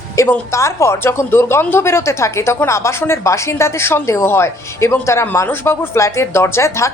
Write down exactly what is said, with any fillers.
এবং তারপর যখন দুর্গন্ধ বেরোতে থাকে তখন আবাসনের বাসিন্দাদের সন্দেহ হয় এবং তারা মানসবাবুর ফ্ল্যাটের দরজায় ধাক্কা